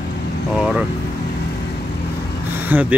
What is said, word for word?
और